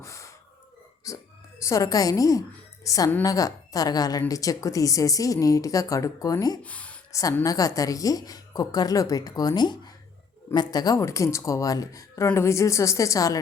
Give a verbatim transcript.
సొరకాయని సన్నగా తరగాలండి. చెక్కు తీసేసి నీట్గా కడుక్కొని సన్నగా తరిగి కుక్కర్లో పెట్టుకొని మెత్తగా ఉడికించుకోవాలి. రెండు విజిల్స్ వస్తే చాలు.